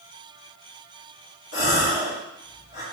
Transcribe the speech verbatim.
(no speech)